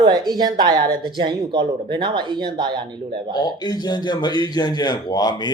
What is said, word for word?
agent 大ရတဲ့တကြံယူကောက်လို့ဘယ်နာမှာ agent 大ရနေလို့လဲပါဩ agent ကျမ agent ကျကွာ